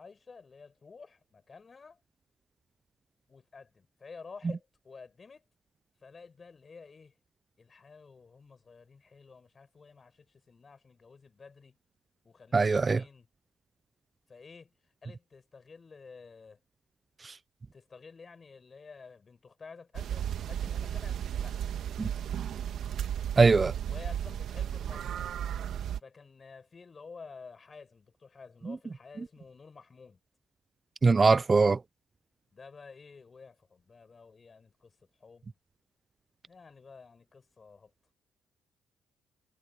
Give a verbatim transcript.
عايشه اللي هي تروح مكانها وتقدم، فهي راحت وقدمت، فلقت بقى اللي هي ايه الحياه وهم صغيرين حلوه ومش عارف، وهي ما عاشتش سنها عشان اتجوزت بدري وخلفت ايوه ايوه اتنين. فايه قالت تستغل تستغل يعني اللي هي بنت اختها عايزه تقدم، قالت ان مكانها سنها ايوه وهي اصلا بتحب الموضوع. فكان في اللي هو حازم، الدكتور حازم اللي هو في الحياه اسمه نور محمود، انا عارفه. ده بقى ايه وقع في حبها بقى، وايه يعني قصه حب، يعني بقى يعني قصه هابطه.